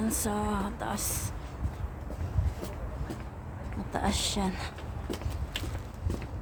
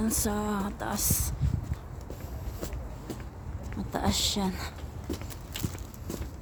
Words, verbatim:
Sa taas. Mataas yan.